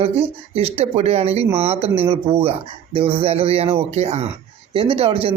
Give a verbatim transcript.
നിങ്ങൾക്ക് ഇഷ്ടപ്പെടുകയാണെങ്കിൽ മാത്രം നിങ്ങൾ പോവുക. ദിവസ സാലറിയാണ്, ഓക്കെ. ആ എന്നിട്ട് അവിടെ ചെന്ന്